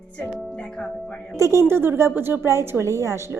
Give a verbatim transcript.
চলো দেখা হবে পরে। এতে কিন্তু দুর্গাপুজো প্রায় চলেই আসলো।